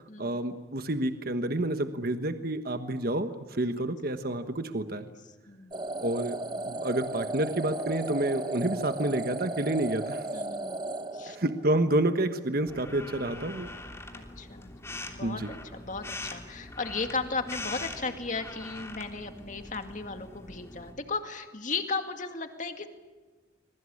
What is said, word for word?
हुँ, अम, उसी वीक के अंदर ही मैंने सबको भेज दिया कि आप भी जाओ, फ़ील करो कि ऐसा वहाँ पे कुछ होता है। हुँ, और अगर पार्टनर की बात करें तो मैं उन्हें भी साथ में ले गया था, अकेले नहीं गया था। हुँ, हुँ, हुँ। तो हम दोनों का एक्सपीरियंस काफ़ी अच्छा रहा था। अच्छा, बहुत जी। अच्छा, बहुत अच्छा। और ये काम तो आपने बहुत अच्छा किया कि मैंने अपने फैमिली वालों को भेजा। देखो, ये काम मुझे ऐसा लगता है कि